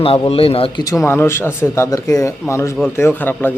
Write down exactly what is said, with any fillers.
না বললেই নয়, কিছু মানুষ আছে তাদেরকে মানুষ বলতেও খারাপ লাগে।